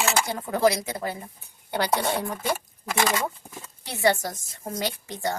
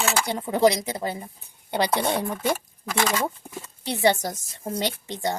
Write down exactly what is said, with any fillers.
এবার যেন পুরো করে নিতে পারেন না। এবার চলো এর মধ্যে দিয়ে দেবো পিৎজা সস, হোমমেড পিৎজা।